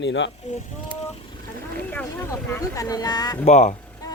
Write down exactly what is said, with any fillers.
นี่เนาะบ่